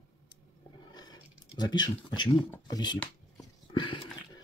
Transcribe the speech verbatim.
Запишем. Почему? Объясню.